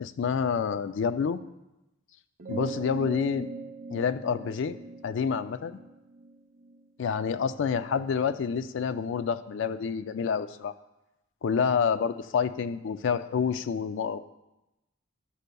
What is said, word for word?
اسمها ديابلو. بص ديابلو دي هي لعبة ار بي جي قديمة عامة، يعني اصلا هي لحد دلوقتي لسه لها جمهور ضخم. اللعبة دي جميلة قوي الصراحة، كلها برضو فايتنج وفيها وحوش وم-